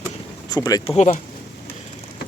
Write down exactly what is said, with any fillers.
Фу, блядь, погода.